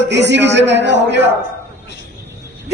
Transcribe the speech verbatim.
DCP से महंगा हो गया।